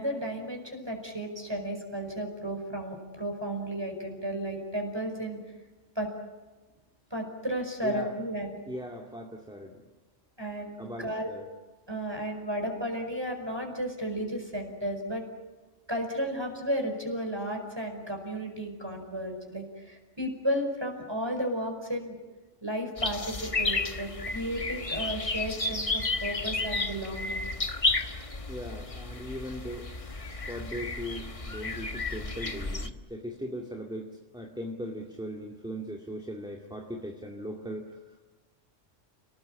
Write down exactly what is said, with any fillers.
The dimension that shapes Chennai's culture profound, profoundly, I can tell, like temples in Pat- Yeah, Patrasarathi and, yeah, Pathasarthi and about Kar- that. uh, and Vadapalani are not just religious centers, but cultural hubs where ritual arts and community converge. Like people from all the walks in life participate, like creating a shared sense of purpose and belonging. Yeah, and even though for those who don't visit temple daily, the festival celebrates a temple ritual influences social life, architecture, and local